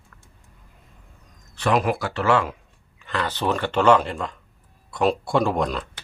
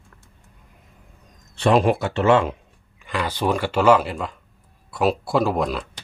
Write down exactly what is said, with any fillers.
สองหกกับตัวร่องห้าศูนย์กับตัวร่องเห็นปะของคนอุบลนะ